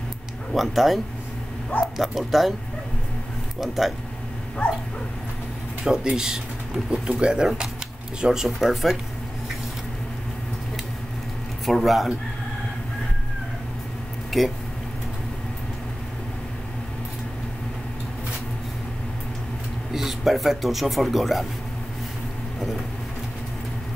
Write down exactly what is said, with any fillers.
one time, double time, one time. So this you put together is also perfect for run. Okay. This is perfect also for go run.